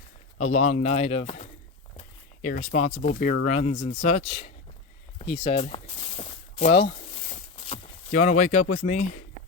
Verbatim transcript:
a long night of irresponsible beer runs and such, he said, well, do you want to wake up with me